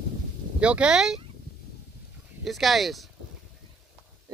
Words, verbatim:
You okay? This guy is.